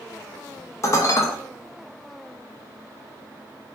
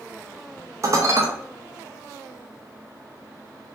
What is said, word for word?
(no speech)